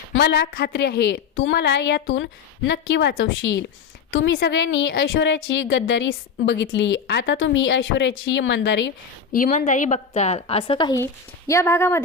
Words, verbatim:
मला खात्री आहे तू मला यातून नक्की वाचवशील. तुम्ही सगळ्यांनी ऐश्वर्याची गद्दारी बघितली, आता तुम्ही ऐश्वर्याची इमानदारी इमानदारी बघताल. असं काही या भागामध्ये